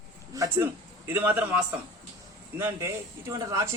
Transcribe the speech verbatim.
ఖచ్చితం, ఇది మాత్రం వాస్తవం. ఎందుకంటే ఇటువంటి రాక్షస